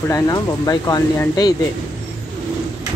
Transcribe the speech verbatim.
ఎప్పుడైనా బొంబాయి కాలనీ అంటే ఇదే.